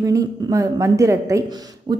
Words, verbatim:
மணி மந்திரத்தை